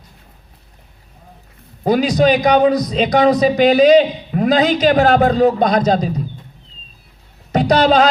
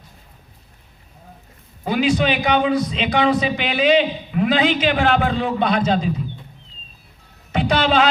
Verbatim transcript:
उन्नीस सौ इक्यावन इक्यावन से पहले नहीं के बराबर लोग बाहर जाते थे। पिता बाहर